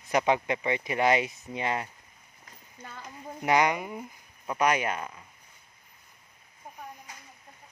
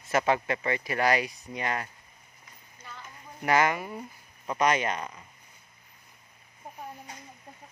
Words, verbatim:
sa pagpe-fertilize niya ng papaya.